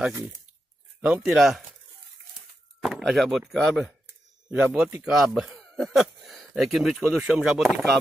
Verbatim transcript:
Aqui. Vamos tirar a jabuticaba. Jabuticaba. É que no vídeo quando eu chamo jabuticaba.